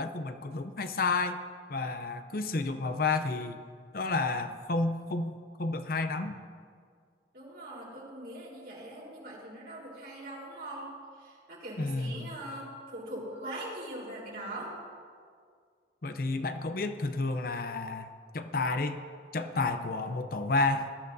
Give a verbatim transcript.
của mình có đúng hay sai, và cứ sử dụng mà va thì đó là không không không được hay lắm. Ừ. Vậy thì bạn có biết thường thường là trọng tài đi trọng tài của một tổ va